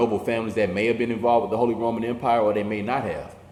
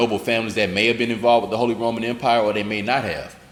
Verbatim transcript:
noble families that may have been involved with the Holy Roman Empire, or they may not have.